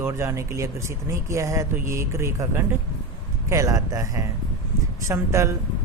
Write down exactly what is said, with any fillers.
ओर जाने के लिए अग्रसित नहीं किया है तो ये एक रेखाखंड कहलाता है। समतल